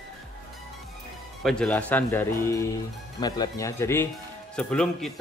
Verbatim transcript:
penjelasan dari MATLAB-nya. Jadi sebelum kita